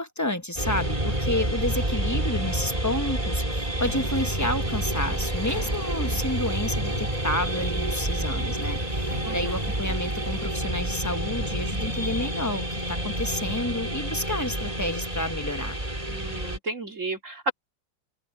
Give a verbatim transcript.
importante, sabe? Porque o desequilíbrio nesses pontos pode influenciar o cansaço, mesmo sem doença detectável ali nos exames, né? Daí o acompanhamento com profissionais de saúde ajuda a entender melhor o que está acontecendo e buscar estratégias para melhorar. Hum, entendi.